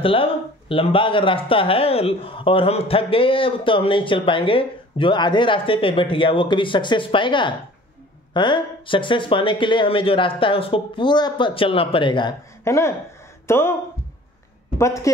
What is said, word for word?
मतलब लंबा अगर रास्ता है और हम थक गए तो हम नहीं चल पाएंगे, जो आधे रास्ते पे बैठ गया वो कभी सक्सेस पाएगा? हाँ, सक्सेस पाने के लिए हमें जो रास्ता है उसको पूरा चलना पड़ेगा, है ना। तो पथ के